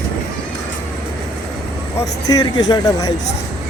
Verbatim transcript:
অস্থির কিছু একটা ভাইবস।